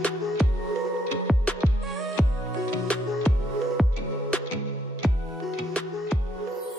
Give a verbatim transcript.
(no speech)